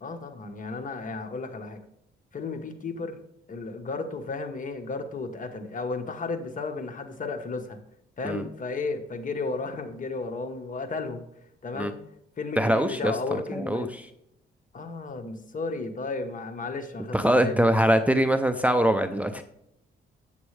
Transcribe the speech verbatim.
اه طبعا، يعني انا يعني اقول لك على حاجه. فيلم بي كيبر، ال- جارته فاهم ايه، جارته اتقتل او انتحرت بسبب ان حد سرق فلوسها، فاهم، امم. فايه فجري وراهم جري وراهم وقتلهم. تمام. امم. فيلم الجديد تحرقوش يا بتاعه اسطى، ما وركينج مان. تحرقوش. اه مش سوري، طيب مع- معلش ما انت خدتش خلاص، انت بالي. حرقت لي مثلا ساعة وربع دلوقتي.